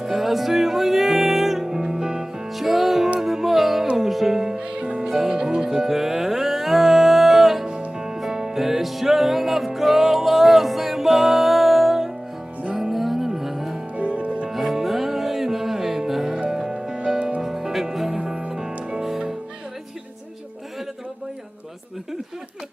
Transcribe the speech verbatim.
Скажи мені, чого не можу забути те, те, що навколо зима. На-на-на-на, на-на-на-на. Классно.